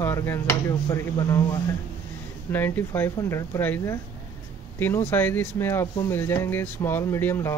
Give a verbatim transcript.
Organza के ऊपर ही बना हुआ है। नाइन्टी फाइव हंड्रेड प्राइस है। तीनों साइज़ इसमें आपको मिल जाएंगे, स्मॉल, मीडियम, लार्ज।